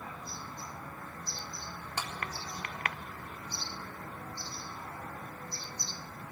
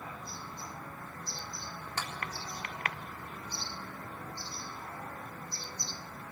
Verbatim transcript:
(no speech)